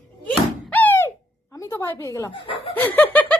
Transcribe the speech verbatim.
আমি তো ভয় পেয়ে গেলাম।